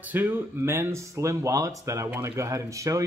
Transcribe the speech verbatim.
Two men's slim wallets that I want to go ahead and show you.